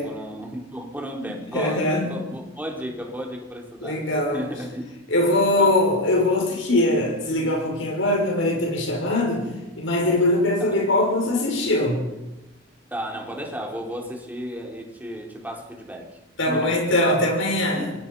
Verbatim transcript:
por, por um tempo. Qual, boa dica, boa dica para estudar. Legal. Eu vou, eu vou assistir, desligar um pouquinho agora, meu marido tá me chamando, mas depois eu quero saber qual que você assistiu. Tá, não, pode deixar. Vou, vou assistir e te, te passo feedback. Tá bom, então, até amanhã.